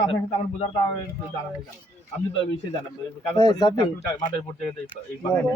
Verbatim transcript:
আপনার সাথে আমার বোঝাটা আপনি তো বেশি জানেন মাঠের উপর থেকে